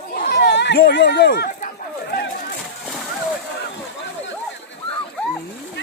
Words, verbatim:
Yo, yo, yo.